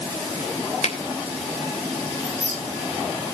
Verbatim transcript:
(no speech)